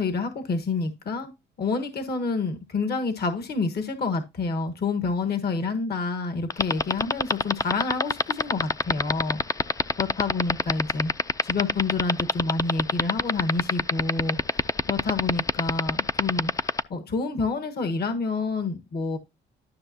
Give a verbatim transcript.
일을 하고 계시니까 어머니께서는 굉장히 자부심이 있으실 것 같아요. 좋은 병원에서 일한다 이렇게 얘기하면서 좀 자랑을 하고 싶으신 것 같아요. 그렇다 보니까 이제 주변 분들한테 좀 많이 얘기를 하고 다니시고, 그렇다 보니까 좀 어, 좋은 병원에서 일하면 뭐